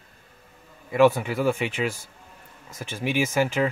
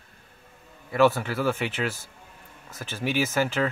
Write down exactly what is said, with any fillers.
It also includes other features such as Media Center,